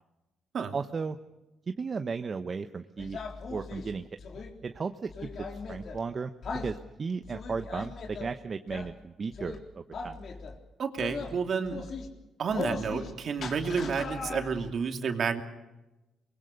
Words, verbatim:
Huh. Also, keeping the magnet away from heat or from getting hit, it helps it keeps its strength longer because heat and hard bumps, they can actually make magnets weaker over time. Okay. Well, then, on that note, can regular magnets ever lose their magnet?